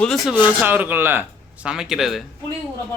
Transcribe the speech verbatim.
புதுசு புதுசாக இருக்கும்ல சமைக்கிறது. புளி ஊற